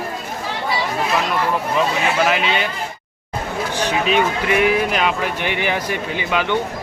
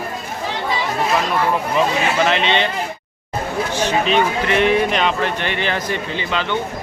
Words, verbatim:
દુકાનનો થોડોક blog video બનાવી લઈએ. સીડી ઉતરીને આપણે જઈ રહ્યા છીએ પેલી બાજુ.